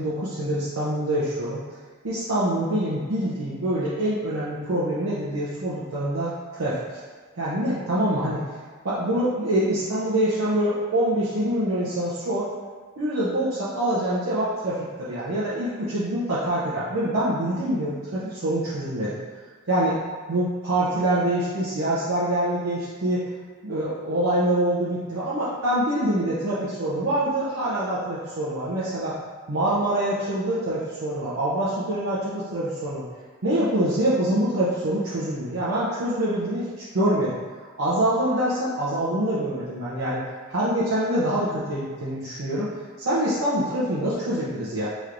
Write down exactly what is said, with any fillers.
dokuz senedir İstanbul'da yaşıyorum. İstanbul'un benim bildiğim böyle en önemli problemi nedir diye sorduklarında trafik. Yani ne? Tamam mı? Hani bak bunu e, İstanbul'da yaşayan on beş yirmi milyon insana sor, yüzde doksan alacağım cevap trafiktir yani. Ya da ilk üçe mutlaka girer. Ve ben bildiğim gibi bu trafik sorunu çözülmedi. Yani bu partiler değişti, siyasiler geldi geçti, e, olaylar oldu bitti ama ben bildiğim gibi trafik sorunu vardı, hala da trafik sorunu var. Mesela Marmara'ya açıldı, trafik sorunu var. Avrasya Tüneli'ne açıldı, trafik sorunu var. Ne yapılırsa yapılsın bu trafik sorunu çözülmüyor. Yani ben çözülebildiğini hiç görmedim. Azaldığını dersen azaldığını da görmedim ben. Yani her geçen gün daha da kötüye gittiğini düşünüyorum. Sen İstanbul trafiği nasıl çözebiliriz yani?